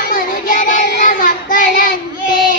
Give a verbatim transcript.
ಮನುಜರೆಲ್ಲ ಮಕ್ಕಳಂತೆ